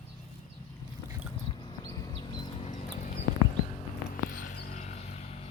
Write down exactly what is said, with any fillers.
(no speech)